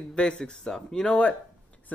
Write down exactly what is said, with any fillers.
basic stuff. You know what?